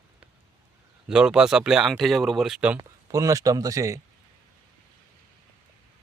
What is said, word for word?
जवळपास आपल्या अंगठ्याच्या बरोबर स्टंप पूर्ण स्टंप तसे